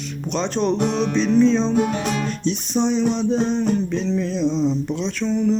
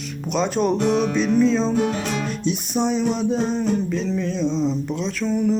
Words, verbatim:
Bu kaç oldu bilmiyorum. Hiç saymadım bilmiyorum. Bu kaç oldu